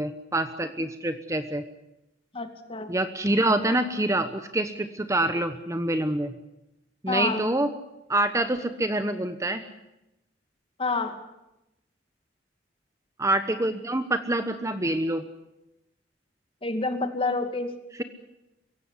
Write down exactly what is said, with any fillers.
Pasta के strips जैसे। अच्छा। या खीरा होता है ना, खीरा, उसके स्ट्रिप्स उतार लो लंबे लंबे। हाँ। नहीं तो आटा तो सबके घर में गूंथता है। हाँ। आटे को एकदम पतला पतला बेल लो, एकदम पतला रोटी। फिर